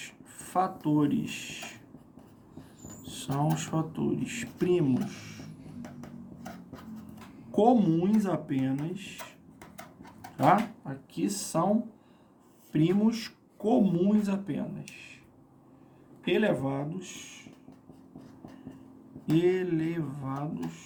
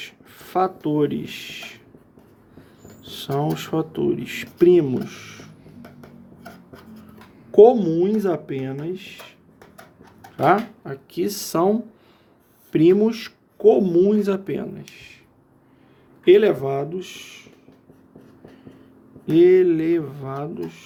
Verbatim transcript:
fatores. São os fatores primos comuns apenas, tá? Aqui são primos comuns apenas, elevados, elevados